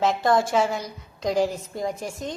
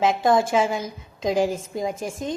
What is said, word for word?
Back to our channel. Today recipe వచ్చేసి